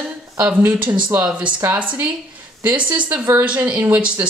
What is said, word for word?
of Newton's law of viscosity. This is the version in which the